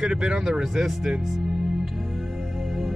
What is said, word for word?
Could have been on the Resistance.